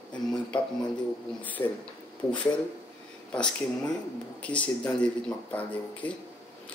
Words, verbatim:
mais moi pas demander pour me faire pour faire parce que moi qui c'est dans les vides m'a parler OK